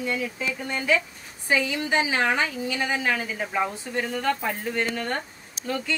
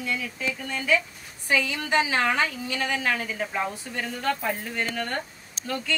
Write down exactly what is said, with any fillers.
ഞാൻ ഇട്ടേക്കുന്നതിന്റെ സെയിം തന്നെയാണ്. ഇങ്ങനെ തന്നെയാണ് ഇതിന്റെ ബ്ലൗസ് വരുന്നത്, പല്ലു വരുന്നത്. നോക്കി